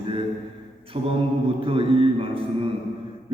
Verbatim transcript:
이제 초반부부터 이 말씀은